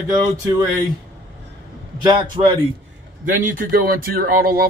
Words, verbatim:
go to a Jack's Ready. Then you could go into your auto level